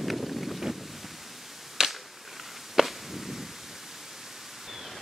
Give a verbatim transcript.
(no speech)